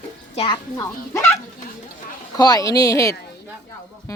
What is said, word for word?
จับหนองข่อยนี่เห็ด